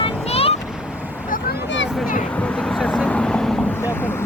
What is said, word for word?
Anne, babam göster.